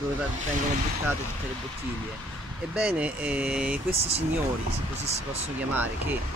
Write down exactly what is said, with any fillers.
dove vengono buttate tutte le bottiglie. Ebbene, eh, questi signori, se così si possono chiamare, che